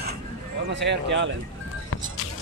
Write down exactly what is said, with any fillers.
और मैं यार क्या हाल है?